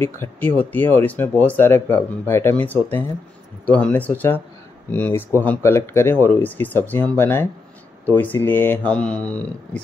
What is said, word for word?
खट्टी होती है और इसमें बहुत सारे विटामिन्स होते हैं। तो हमने सोचा इसको हम कलेक्ट करें और इसकी सब्ज़ी हम बनाएं, तो इसीलिए हम